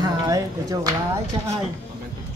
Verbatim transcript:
Hai, để chụp lái chắc hay.